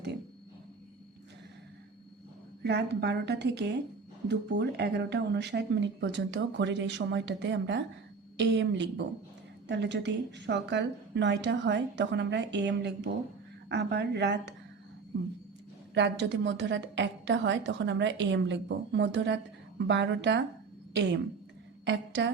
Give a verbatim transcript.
রাত বারোটা থেকে দুপুর এগারোটা উনষাট মিনিট পর্যন্ত ঘড়ির এই সময়টাতে আমরা এএম লিখব। তাহলে যদি সকাল নয়টা হয় তখন আমরা এএম লিখব। আবার রাত রাত যদি মধ্যরাত একটা হয় তখন আমরা এএম লিখব। মধ্যরাত বারোটা এএম, একটা